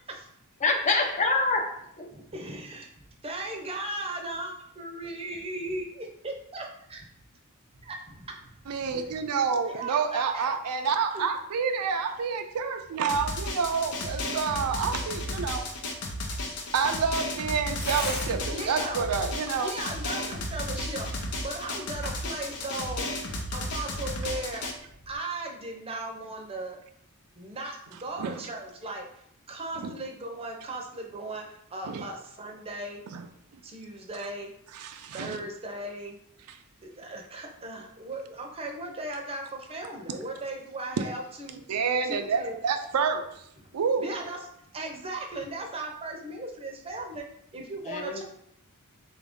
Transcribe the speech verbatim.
Thank God I'm free. I mean, you know, no, I, I, and I, I be there. I be in church now. You know, it's, uh, I be, you know, I love being fellowship. That's Yeah, what I, you know. yeah, I love the fellowship, but I was at a place though, Apostle, where I did not want to not go to church, like constantly going, constantly going. Uh, uh Sunday, Tuesday, Thursday. Uh, what, okay, what day I got for family? What day do I have to Then to and that's to that's first. Ooh. Yeah, that's exactly. And that's our first ministry is family. If you want to,